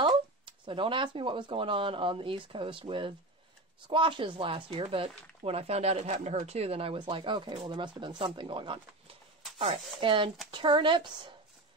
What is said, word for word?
So don't ask me what was going on on the East Coast with squashes last year, but when I found out it happened to her too, then I was like, okay, well, there must have been something going on. All right, and turnips.